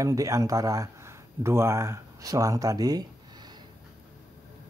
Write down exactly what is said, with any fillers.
di antara dua selang tadi.